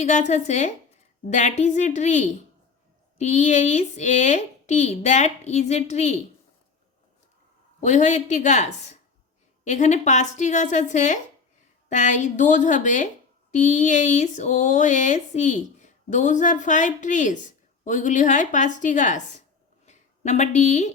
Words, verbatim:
গাছ আছে that is a tree, T H A T, that is a tree, ওই হয় একটি গাছ। এখানে পাঁচটি গাছ আছে তাই দোজ হবে T H O S E, those are five trees, ওইগুলি হয় পাঁচটি গাছ। Number D,